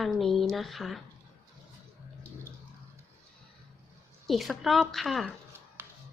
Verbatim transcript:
ทางนี้นะคะอีกสักรอบค่ะ